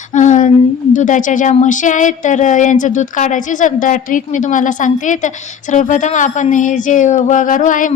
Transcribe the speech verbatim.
दुधाच्या ज्या म्हशी आहेत तर यांचं दूध काढायची सुद्धा ट्रिक मी तुम्हाला सांगते. तर सर्वप्रथम आपण हे जे वगारू आहे